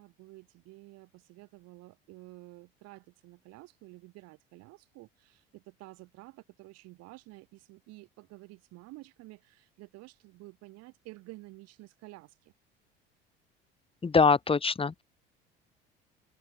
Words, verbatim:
бы тебе посоветовала, э, тратиться на коляску или выбирать коляску. Это та затрата, которая очень важная, и, см- и поговорить с мамочками для того, чтобы понять эргономичность коляски. Да, точно.